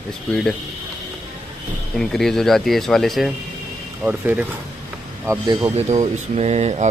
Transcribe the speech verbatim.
Speed increase हो जाती है इस वाले से। और फिर आप देखोगे तो इसमें आप